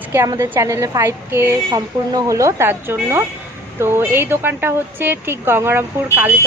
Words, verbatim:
আজকে আমাদের চ্যানেলে ফাইভ কে সম্পূর্ণ হলো তার জন্য। তো এই দোকানটা হচ্ছে ঠিক গঙ্গারামপুর কালী